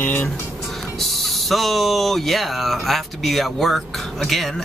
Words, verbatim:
And so yeah, I have to be at work again